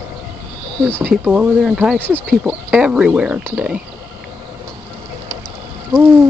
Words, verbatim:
There's people over there in kayaks. There's people everywhere today. Ooh.